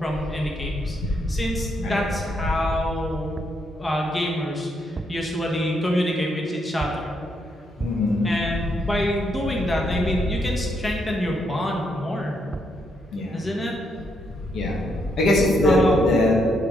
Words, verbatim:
from any games, since that's how uh, gamers usually communicate with each other. Mm. And by doing that, I mean, you can strengthen your bond more, Yeah. isn't it? Yeah. I guess it's the Uh, the